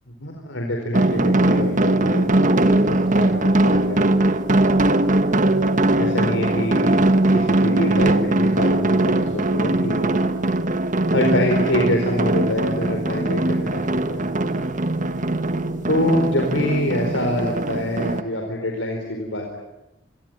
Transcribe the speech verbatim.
Ah, definitely. S M E A T, P C P T, definitely some those are very. I try create some like try create तो जब भी ऐसा लगता है अभी आपने डेडलाइंस की भी बात करी